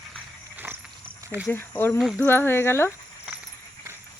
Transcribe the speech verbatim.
এই যে ওর মুখ ধোয়া হয়ে গেল।